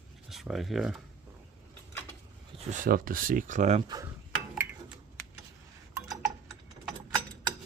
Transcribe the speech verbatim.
Just right here. Get yourself the C-clamp.